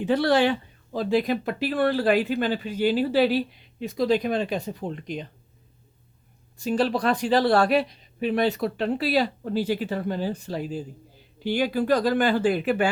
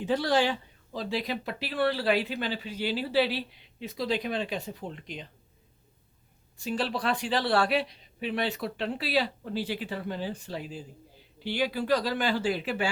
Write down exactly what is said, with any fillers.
इधर लगाया और देखें पट्टी उन्होंने लगाई थी, मैंने फिर ये नहीं उधेड़ी, इसको देखें मैंने कैसे फोल्ड किया, सिंगल पखा सीधा लगा के फिर मैं इसको टर्न किया और नीचे की तरफ मैंने सिलाई दे दी। ठीक है, क्योंकि अगर मैं उधेड़ के